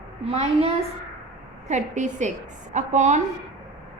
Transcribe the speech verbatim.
minus thirty-six upon